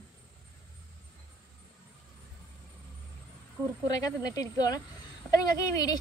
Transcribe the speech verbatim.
കുറുക്കുറൊക്കെ തിന്നിട്ടിരിക്കുവാണ്. അപ്പോൾ നിങ്ങൾക്ക് ഈ വീഡിയോ